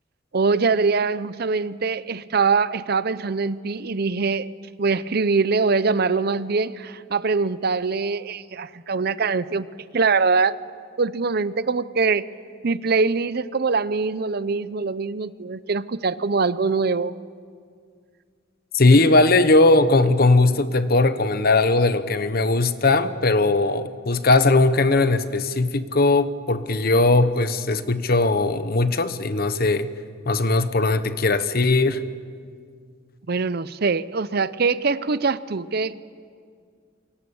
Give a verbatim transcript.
Oye, Adrián, justamente estaba, estaba pensando en ti y dije, voy a escribirle, voy a llamarlo más bien, a preguntarle eh, acerca de una canción, porque es que la verdad, últimamente como que mi playlist es como la misma, lo mismo, lo mismo, entonces quiero escuchar como algo nuevo. Sí, vale, yo con, con gusto te puedo recomendar algo de lo que a mí me gusta, pero ¿buscabas algún género en específico? Porque yo pues escucho muchos y no sé más o menos por dónde te quieras ir. Bueno, no sé, o sea, ¿qué, qué escuchas tú? ¿Qué?